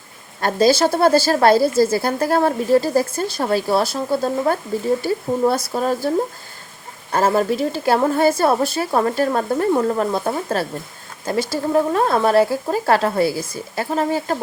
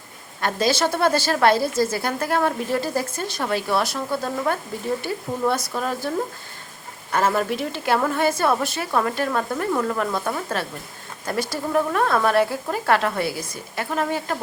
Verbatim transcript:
আর দেশ অথবা দেশের বাইরে যে যেখান থেকে আমার ভিডিওটি দেখছেন সবাইকে অসংখ্য ধন্যবাদ ভিডিওটি ফুল ওয়াচ করার জন্য। আর আমার ভিডিওটি কেমন হয়েছে অবশ্যই কমেন্টের মাধ্যমে মূল্যবান মতামত রাখবেন। তা মিষ্টি কুমড়াগুলো আমার এক এক করে কাটা হয়ে গেছে। এখন আমি একটা